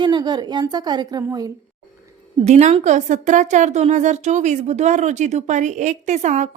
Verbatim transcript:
नगर यांचा कार्यक्रम होईल. दिनांक सतरा चार दोन हजार चोवीस बुधवार रोजी दुपारी एक ते सहा